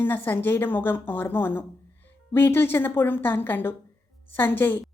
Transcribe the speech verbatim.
എന്ന സഞ്ജയുടെ മുഖം ഓർമ്മ വന്നു. വീട്ടിൽ ചെന്നപ്പോഴും താൻ കണ്ടു. സഞ്ജയ്